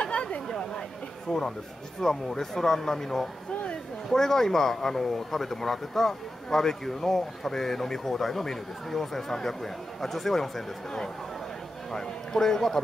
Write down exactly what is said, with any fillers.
ガーデンではない。そうなんです。実はもうレストラン並みの。そうですよね。これが今あの食べてもらってたバーベキューの食べ飲み放題のメニューですね。よんせんさんびゃくえん。あ、女性はよんせんえんですけど、はい、これは食べ